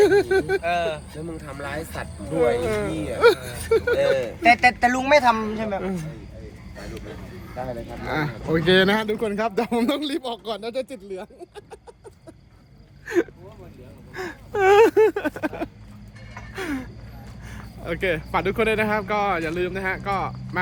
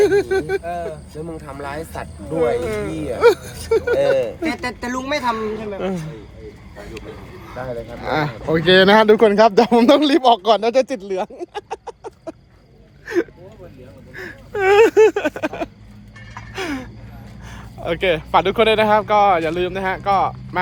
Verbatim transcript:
เออแล้วมึงทำร้ายสัตว์ด้วยพี่อ่ะแต่แต่แต่ลุงไม่ทำใช่ไหมได้เลยครับอ่ะโอเคนะทุกคนครับเดี๋ยวผมต้องรีบออกก่อนนะจะจิตเหลืองโอเคฝากทุกคนด้วยนะครับก็อย่าลืมนะฮะก็